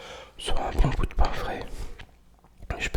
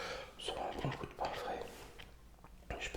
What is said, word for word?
soit un bon bout de pain frais. Je